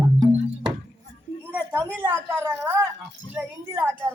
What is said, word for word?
இந்த தமிழ்ல ஆட்டாடுறாங்களா இல்ல ஹிந்தில ஆட்டாடுறாங்களா?